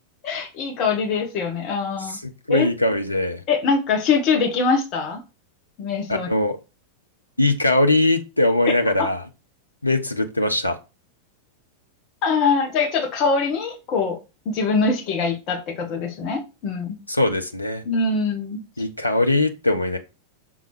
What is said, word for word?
いい香りですよね。ああ。すっごいいいえ、香りで、え、なんか集中できました？瞑想に。あの、いい香りって思いながら、目つぶってました。ああ、じゃあちょっと香りに、こう、自分の意識がいったってことですね。うん。そうですね。うん。いい香りって思いね。